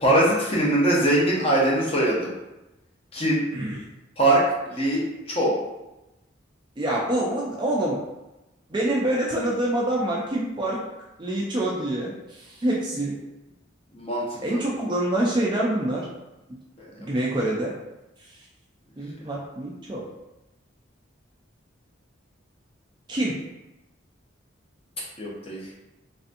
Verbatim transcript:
Parazit filminde zengin ailenin soyadı. Kim? Park Lee Cho. Ya bu oğlum benim böyle tanıdığım adam var. Kim Park Lee Cho diye. Hepsi. Mantıklı. En çok kullanılan şeyler bunlar. Güney Kore'de. Kim Park Lee Cho. Kim? Yok değil.